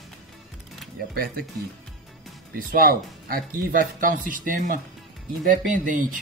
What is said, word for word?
E aperta aqui. Pessoal, aqui vai ficar um sistema independente.